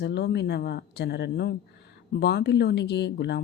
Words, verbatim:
ಸೊಲೊಮೋನನ ಜನರನ್ನು ಬಾಬಿಲೋನಿಗೆ ಗುಲಾಮ